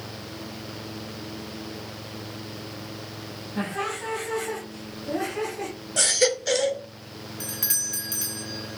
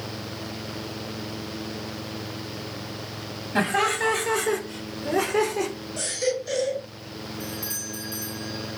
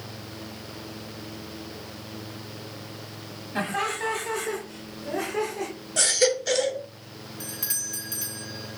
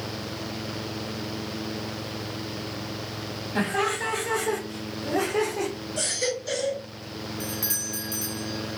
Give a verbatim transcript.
(no speech)